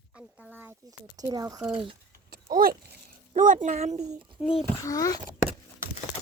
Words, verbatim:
อันตรายที่สุดที่เราเคยโอ้ยลวดน้ำดีนี่พระ